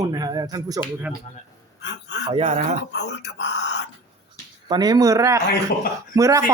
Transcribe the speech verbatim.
นะฮะท่านผู้ชมทุกท่านขออนุญาตนะครับตอนนี้มือแรกมือแรก